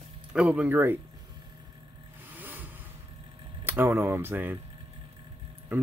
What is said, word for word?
It would have been great. I don't know what I'm saying.